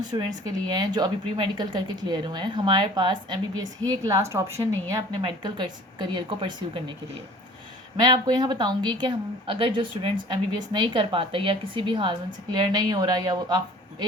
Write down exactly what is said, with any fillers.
Students के लिए हैं जो अभी प्री मेडिकल करके क्लियर हुए हैं, हमारे पास एमबीबीएस ही एक लास्ट ऑप्शन नहीं है अपने मेडिकल करियर को परस्यू करने के लिए। मैं आपको यहाँ बताऊंगी कि हम अगर जो स्टूडेंट्स एमबीबीएस नहीं कर पाते या किसी भी हाल में उनसे क्लियर नहीं हो रहा या वो आप